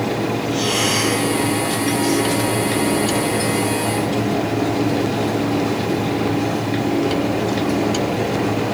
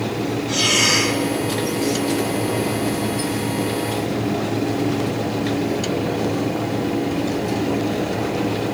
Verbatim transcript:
(no speech)